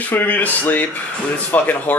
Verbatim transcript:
Putting me to sleep with his fucking horse.